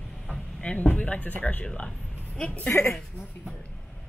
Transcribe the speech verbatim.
And we like to take our shoes off.